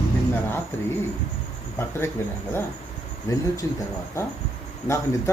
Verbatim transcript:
నిన్న రాత్రి బర్త్డేకి వెళ్ళాను కదా, వెళ్ళొచ్చిన తర్వాత నాకు నిద్ర